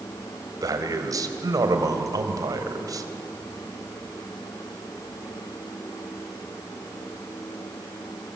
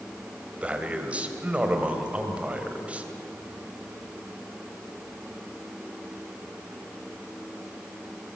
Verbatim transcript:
That is, not among umpires.